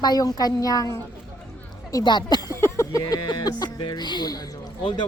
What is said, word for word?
pa yung kanyang edad. Yes, very good. Ano, all the